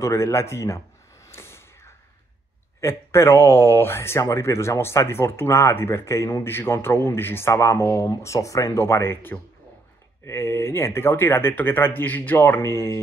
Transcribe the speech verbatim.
del Latina. E però siamo, ripeto, siamo stati fortunati perché in undici contro undici stavamo soffrendo parecchio. E niente, Gautieri ha detto che tra dieci giorni